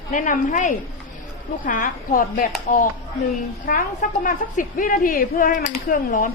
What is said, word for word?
แนะนำให้ลูกค้าถอดแบตออกหนึ่งครั้งสักประมาณสักสิบวินาทีเพื่อให้มันเครื่องร้อน